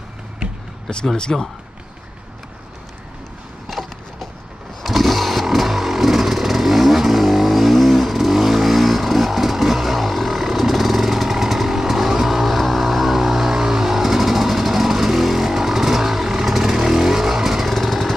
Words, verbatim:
Let's go, let's go.